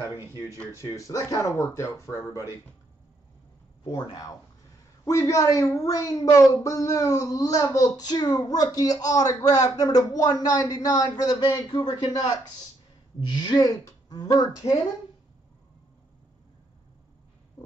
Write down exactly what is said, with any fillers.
having a huge year too. So that kind of worked out for everybody for now. We've got a rainbow blue level two rookie autograph, number to one ninety-nine for the Vancouver Canucks, Jake Virtanen.